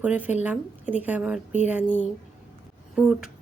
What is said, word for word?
করে ফেললাম। এদিকে আমার বিরিয়ানি, বুট